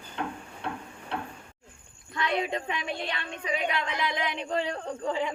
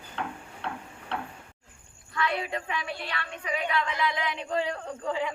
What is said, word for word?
हाय YouTube family, आम्ही सगळे गावाला आलो आणि गोळ्या